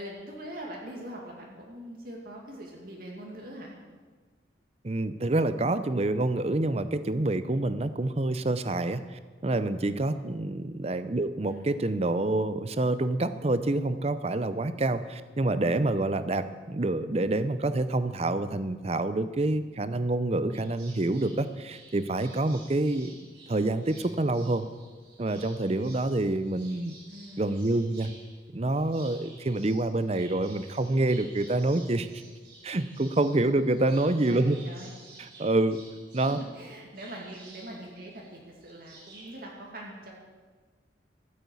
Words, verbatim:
Lúc đấy là bạn đi du học là bạn cũng chưa có cái sự chuẩn bị về ngôn ngữ hả? Ừm, thực ra là có chuẩn bị về ngôn ngữ nhưng mà cái chuẩn bị của mình nó cũng hơi sơ sài á, nên là mình chỉ có, ừm, đạt được một cái trình độ sơ trung cấp thôi chứ hông có phải là quá cao. Nhưng mà để mà, gọi là, đạt được để để mà có thể thông thạo và thành thạo được cái khả năng ngôn ngữ, khả năng hiểu được á, thì phải có một cái thời gian tiếp xúc nó lâu hơn. Nhưng mà trong thời điểm lúc đó thì mình gần như nha, nó khi mà đi qua bên này rồi mình không nghe được người ta nói gì, cũng không hiểu được người ta nói gì Hay vậy luôn. trời! Ừ, nó Nếu mà như nếu mà như thế thật thì thật sự là cũng rất là khó khăn trong